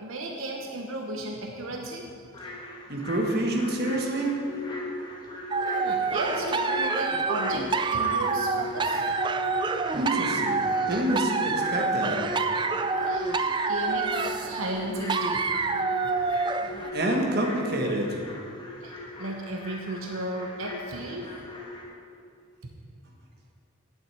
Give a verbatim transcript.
Many games improve vision accuracy. Improve vision, seriously? Yes, improving object improves focus. Interesting. Didn't expect that. Gaming is high intensity. And complicated. Let every future act free.